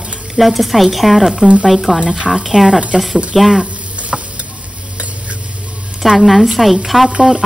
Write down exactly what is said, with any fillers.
เราจะใส่แครอทลงไปก่อนนะคะแครอทจะสุกยากจากนั้นใส่ข้าวโพด